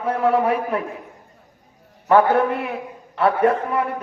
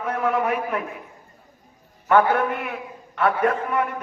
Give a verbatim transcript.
मला माहित नाही, मात्र मी अध्यात्म आणि